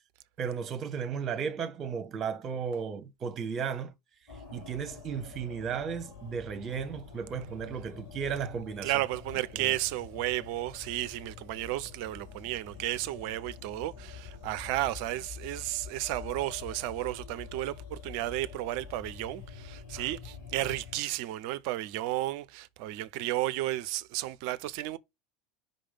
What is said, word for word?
pero nosotros tenemos la arepa como plato cotidiano y tienes infinidades de rellenos, tú le puedes poner lo que tú quieras, las Claro, combinaciones puedes que poner tú... queso, huevo, sí, sí, mis compañeros le- lo ponían, ¿no? Queso, huevo y todo. Ajá, o sea, es, es, es sabroso, es sabroso. También tuve la oportunidad de probar el pabellón, ¿sí? Es riquísimo, ¿no? El pabellón, pabellón criollo, es, son platos, tienen